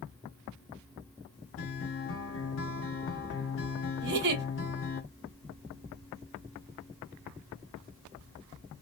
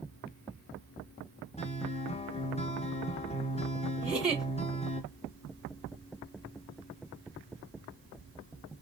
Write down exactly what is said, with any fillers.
(no speech)